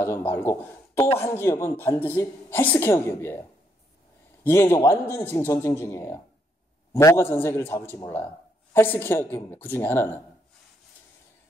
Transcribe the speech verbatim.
말고 또 한 기업은 반드시 헬스케어 기업이에요. 이게 이제 완전히 지금 전쟁 중이에요. 뭐가 전 세계를 잡을지 몰라요. 헬스케어 기업입니다. 그 중에 하나는.